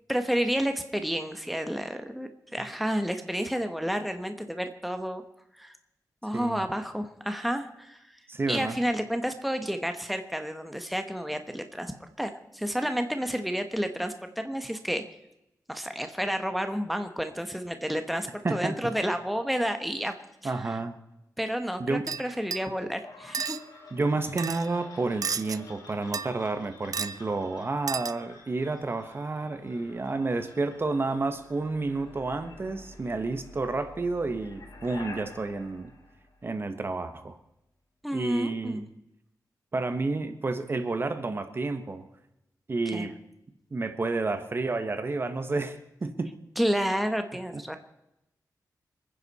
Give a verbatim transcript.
Preferiría la experiencia, la, ajá, la experiencia de volar realmente, de ver todo, oh, Sí, abajo, ajá. sí, Y al ¿verdad? final de cuentas puedo llegar cerca de donde sea que me voy a teletransportar. O sea, solamente me serviría teletransportarme si es que, no sé, fuera a robar un banco, entonces me teletransporto dentro de la bóveda y ya. Ajá. Pero no, Yo, creo que preferiría volar. yo más que nada por el tiempo, para no tardarme. Por ejemplo, ah, ir a trabajar y ah, me despierto nada más un minuto antes, me alisto rápido y ¡pum! Ya estoy en, en el trabajo. Ujú, ujú, Y para mí, pues el volar toma tiempo claro. y me puede dar frío allá arriba, no sé. Claro, tienes razón.